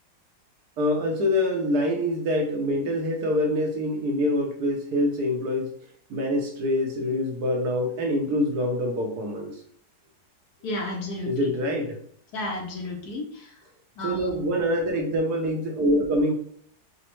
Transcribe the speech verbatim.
Uh, also, the line is that mental health awareness in Indian workplace helps employees manage stress, reduce burnout, and improves long-term performance. Yeah, Is it absolutely. right? Yeah, absolutely. So, the Uh, one another example is overcoming